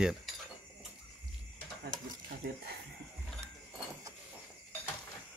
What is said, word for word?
Iya.